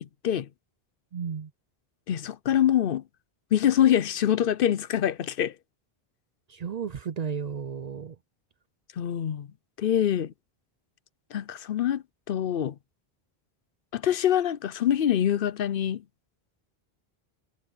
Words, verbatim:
行って、うん、でそっからもうみんなその日は仕事が手につかないわけ。恐怖だよ。そうでなんかその後私はなんかその日の夕方に